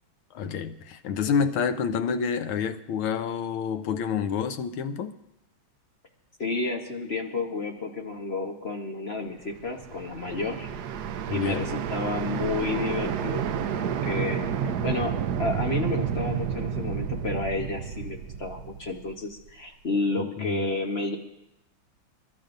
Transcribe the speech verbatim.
Ok. Entonces me estabas contando que habías jugado Pokémon Go hace un tiempo. Sí, hace un tiempo jugué Pokémon Go con una de mis hijas, con la mayor, y me Ya. resultaba muy divertido porque, bueno, a, a mí no me gustaba mucho en ese momento, pero a ella sí le gustaba mucho. Entonces, lo Ujú. que me